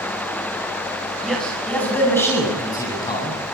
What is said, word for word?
Yes, he has a good machine.